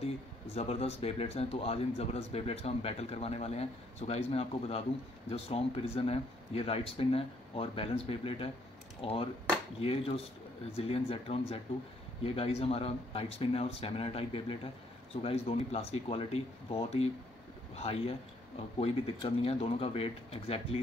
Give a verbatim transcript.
ज़बरदस्त बेब्लेट्स हैं, तो आज इन ज़बरदस्त बेब्लेट्स का हम बैटल करवाने वाले हैं। सो गाइस मैं आपको बता दूं, जो स्टॉर्म प्रिजन है ये राइट स्पिन है और बैलेंस बेब्लेट है, और ये जो जिलियन जेट्रॉन जेड टू ये गाइस हमारा राइट स्पिन है और स्टेमिना टाइप बेब्लेट है। सो गाइस दोनों प्लास्टिक क्वालिटी बहुत ही हाई है, कोई भी दिक्कत नहीं है, दोनों का वेट एग्जैक्टली